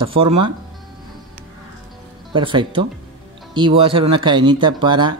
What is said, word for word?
esta forma. Perfecto. Y voy a hacer una cadenita para